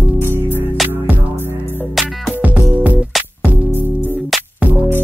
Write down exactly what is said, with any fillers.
(no speech)